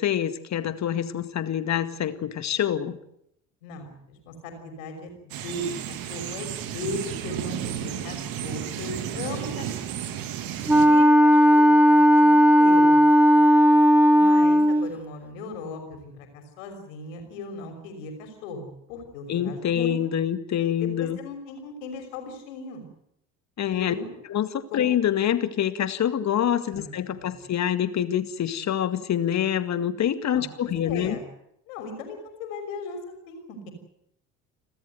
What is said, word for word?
Fez, que é da tua responsabilidade sair com o cachorro? Não, responsabilidade é dele, cachorro é dele, eu não tenho cachorro, eu amo cachorro. Mas agora eu moro na Europa, eu vim pra cá sozinha e eu não queria cachorro, porque eu viajo muito. Entendo, Depois você entendo. não tem com quem deixar o bichinho. É, acabam Como sofrendo, né, porque cachorro gosta de sair para passear, independente se chove, se neva, não tem pra onde Não, pois correr, né. é. Não, e também quando você vai viajar, você não tem com quem.